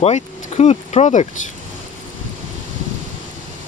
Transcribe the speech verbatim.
quite good product.